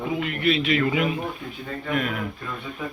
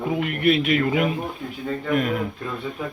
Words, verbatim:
그리고 이게 이제 요런 예.